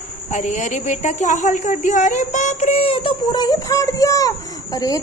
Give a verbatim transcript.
अरे अरे बेटा क्या हाल कर दिया, अरे बाप रे तो पूरा ही फाड़ दिया। अरे